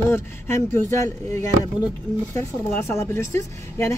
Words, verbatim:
həm gözəl, yəni bunu müxtəlif formalara sala bilirsiniz. Yəni